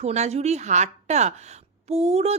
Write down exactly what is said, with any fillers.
সোনাঝুরি হাটটা পুরো